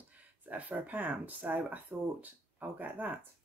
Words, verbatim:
for a pound. So I thought I'll get that.